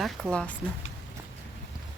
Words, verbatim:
Так класно.